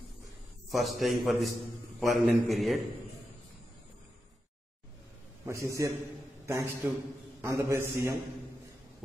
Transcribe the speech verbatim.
for staying for this quarantine period. My sincere thanks to Andhra Pradesh C M